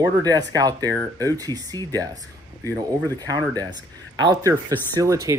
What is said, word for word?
order desk out there, O T C desk, you know, over the counter desk out there facilitating